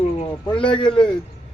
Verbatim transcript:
पडले गेले.